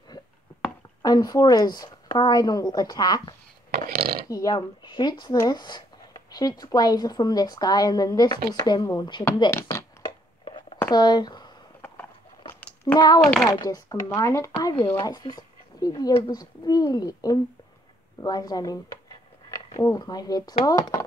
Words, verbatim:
And for his final attack, he um shoots this, shoots laser from this guy, and then this will spin launching this. So now as I just combine it, I realised this video was really in realised I mean all of my vids are